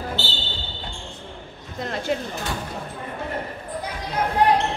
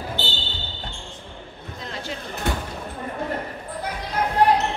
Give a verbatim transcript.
在哪这里？